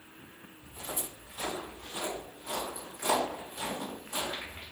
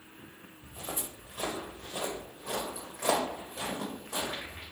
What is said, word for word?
(no speech)